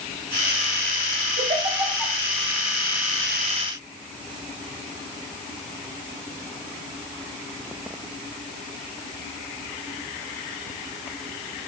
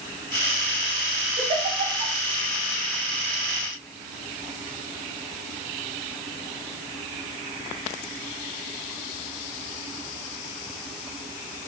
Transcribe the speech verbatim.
(no speech)